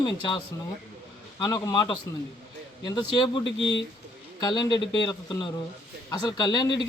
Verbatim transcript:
మేము చేస్తున్నాము అని ఒక మాట వస్తుందండి. ఎంతసేపటికి కళ్యాణ్ రెడ్డి పేరు ఎత్తుతున్నారు. అసలు కళ్యాణ్ రెడ్డికి